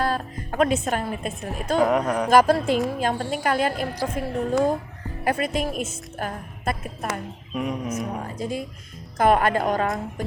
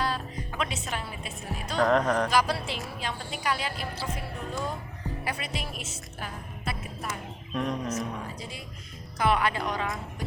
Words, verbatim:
aku diserang netizen itu nggak penting, yang penting kalian improving dulu, everything is uh, take time. Mm-hmm. Semua. Jadi kalau ada orang